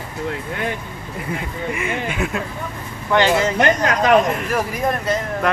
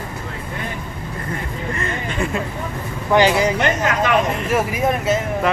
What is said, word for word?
Cười thế. Cười thế. Quay cái mấy nhà tàu không dưa cái đĩa lên cái